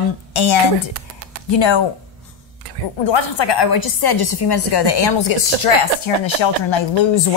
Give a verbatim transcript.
And, you know, a lot of times, like I just said just a few minutes ago, the animals get stressed here in the shelter and they lose weight.